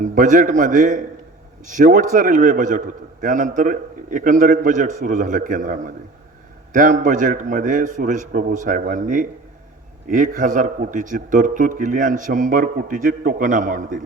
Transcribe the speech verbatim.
बजेटमध्ये शेवटचं railway budget होतं, त्यानंतर एकंदरीत बजेट सुरू झालं केंद्रामध्ये. त्या बजेटमध्ये सुरेश प्रभू साहेबांनी एक हजार कोटीची तरतूद केली आणि शंभर कोटीची टोकन अमाऊंट दिली.